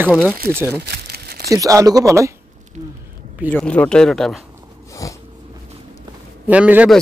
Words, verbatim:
देखाउँदैन के छ हेरौँ चिप्स आलुको पो होला है पिरो रोटै रोटामा यहाँ मिठै